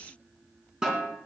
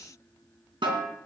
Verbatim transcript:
(no speech)